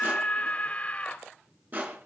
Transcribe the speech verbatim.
(no speech)